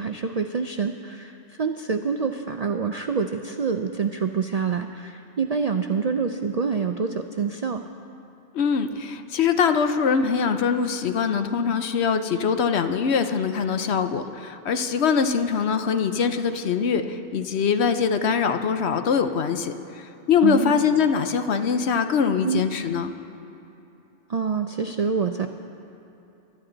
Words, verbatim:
还是会分神。番茄工作法儿我试过几次，坚持不下来。一般养成专注习惯要多久见效啊？嗯，其实大多数人培养专注习惯呢，通常需要几周到两个月才能看到效果，而习惯的形成呢，和你坚持的频率以及外界的干扰多少都有关系。你有没有发嗯。现，在哪些环境下更容易坚持呢？哦，其实我在